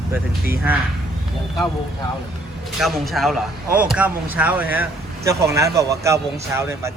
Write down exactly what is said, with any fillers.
เปิดถึงตีห้าเก้าโมงเช้าเลยเก้าโมงเช้าเหรอโอ้เก้าโมงเช้าเลยฮะเจ้าของร้านบอกว่าเก้าโมงเช้าเลยมา